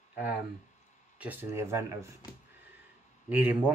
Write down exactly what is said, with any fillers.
um, just in the event of needing one.